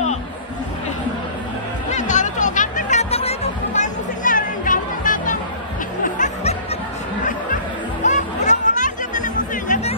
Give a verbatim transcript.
Ya nggak ada cowok ganteng datang itu, supaya musimnya ada yang ganteng datang. Kurang melanjut ini musimnya.